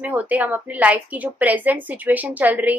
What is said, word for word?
में होते हम अपनी लाइफ की जो प्रेजेंट सिचुएशन चल रही